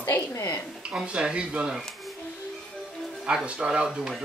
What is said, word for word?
statement. I'm saying he's gonna, I can start out doing